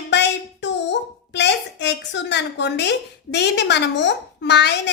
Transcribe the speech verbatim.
by two plus X ఉందనుకోండి, దీన్ని మనము మైనస్